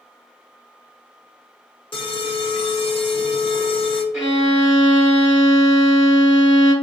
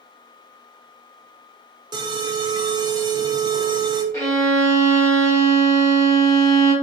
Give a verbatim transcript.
(no speech)